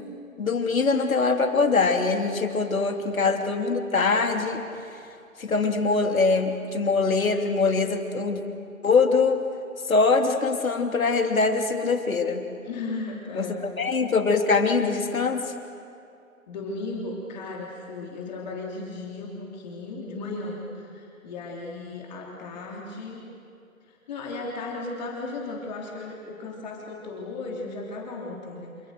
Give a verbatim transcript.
Domingo eu não tenho hora pra acordar. E a gente acordou aqui em casa todo mundo tarde. Ficamos de, mole, é, de moleira, de moleza todo, só descansando para a realidade da segunda-feira. Você também foi por esse caminho do descanso? Domingo, cara, fui. Eu trabalhei de dia um pouquinho, de manhã. E aí, à tarde. Não, aí à tarde eu já tava vegetando, porque eu acho que o cansaço que eu tô hoje, eu já tava ontem, né?